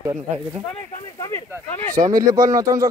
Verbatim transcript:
समीरले बल नचाउँछ